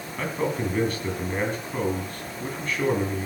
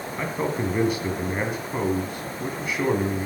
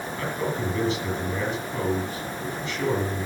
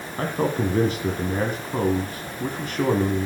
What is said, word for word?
I felt convinced that the man's pose, which was shorter than